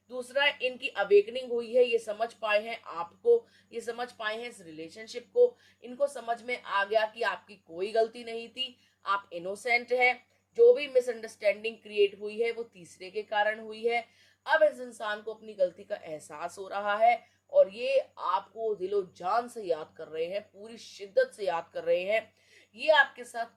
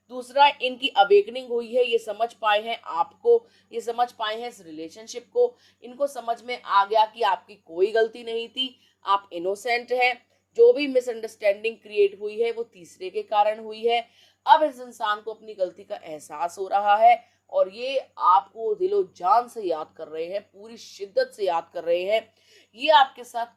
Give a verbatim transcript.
दूसरा, इनकी अवेकनिंग हुई है, ये समझ पाए हैं आपको, ये समझ पाए हैं इस रिलेशनशिप को, इनको समझ में आ गया कि आपकी कोई गलती नहीं थी, आप इनोसेंट है, जो भी मिसअंडरस्टैंडिंग क्रिएट हुई है वो तीसरे के कारण हुई है। अब इस इंसान को अपनी गलती का एहसास हो रहा है और ये आपको दिलो जान से याद कर रहे हैं, पूरी शिद्दत से याद कर रहे हैं। ये आपके साथ